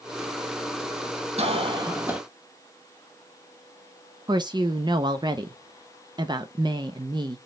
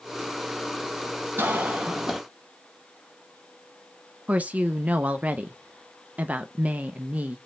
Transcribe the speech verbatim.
Of course, you know already about May and me.